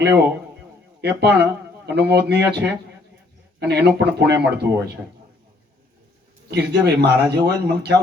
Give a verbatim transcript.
લેવો એ પણ અનુમોદનીય છે અને એનું પણ પુણ્ય મળતું હોય છે. કીર્તિભાઈ મારા જેવો હોય મને ખ્યાલ